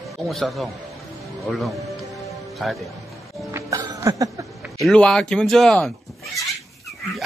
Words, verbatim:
똥을 싸서 얼른 가야 돼요. 일로 와, 김은준.